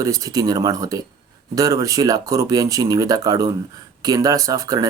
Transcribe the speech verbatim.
परिस्थिती निर्माण होते। दरवर्षी लाखो रुपयांची निविदा काढून केंदाळ साफ करण्यात